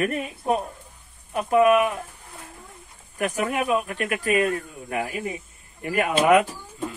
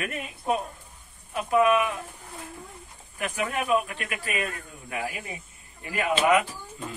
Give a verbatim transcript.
Jadi kok apa teksturnya kok kecil-kecil gitu. Nah ini ini alat